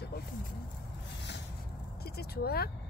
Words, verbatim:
뜨거울 텐데. 치즈 좋아?